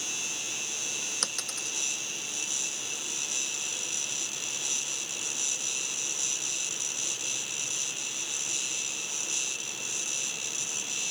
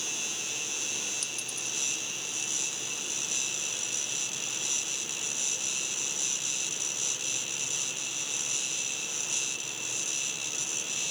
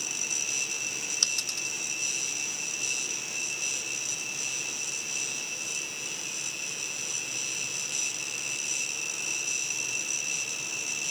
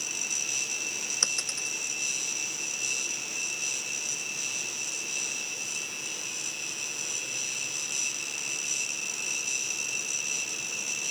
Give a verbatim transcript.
(no speech)